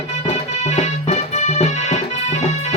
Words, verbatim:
(no speech)